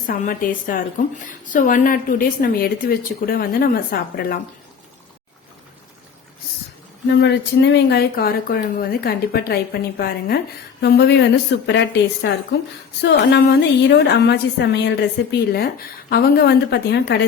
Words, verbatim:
செம்ம டேஸ்டா இருக்கும். So one R two days நம்ம எடுத்து வச்சு கூட வந்து நம்ம சாப்பிடலாம். நம்மளோட சின்ன வெங்காய காரக்குழம்பு வந்து கண்டிப்பா ட்ரை பண்ணி பாருங்க. ரொம்பவே வந்து சூப்பரா டேஸ்டா இருக்கும். ஸோ நம்ம வந்து ஈரோடு அம்மாச்சி சமையல் ரெசிபியில அவங்க வந்து பாத்தீங்கன்னா